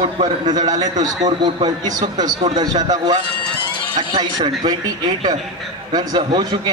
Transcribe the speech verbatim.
पर नजर डालें तो स्कोर बोर्ड पर इस वक्त स्कोर दर्शाता हुआ अट्ठाईस रन अट्ठाईस रन हो चुके हैं।